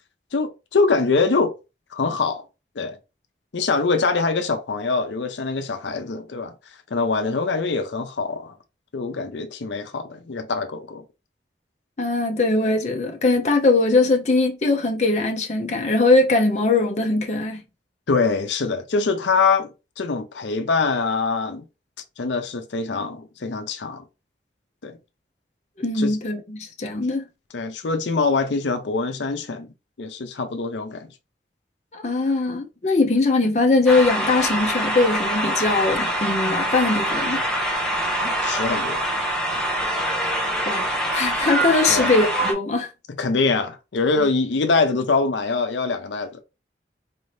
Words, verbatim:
就就感觉就很好。对，你想，如果家里还有个小朋友，如果生了一个小孩子，对吧？跟他玩的时候，我感觉也很好啊，就我感觉挺美好的一个大狗狗。嗯，对，我也觉得，感觉大狗狗就是第一又很给人安全感，然后又感觉毛茸茸的很可爱。对，是的，就是它这种陪伴啊，真的是非常非常强。对，嗯，对，是这样的。对，除了金毛，我还挺喜欢伯恩山犬，也是差不多这种感觉。啊，那你平常你发现就是养大型犬会有什么比较嗯麻烦的地方吗？十很多。它它的食对，品有很多吗？肯定啊，有的时候一一个袋子都装不满，要要两个袋子。